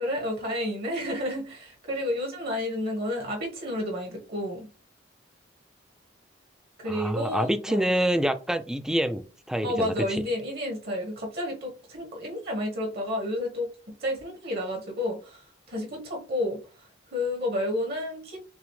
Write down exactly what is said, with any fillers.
그래? 어, 다행이네. 그리고 요즘 많이 듣는 거는 아비치 노래도 많이 듣고, 아, 그리고, 어, 아비치는 약간 이디엠 어, 스타일이잖아, 맞아. 그치? 이디엠, 이디엠 스타일. 그 갑자기 또 생, 옛날에 많이 들었다가 요새 또 갑자기 생각이 나가지고 다시 꽂혔고, 그거 말고는 키